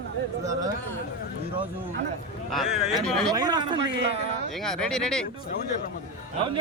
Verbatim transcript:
ఈరోజు ready ready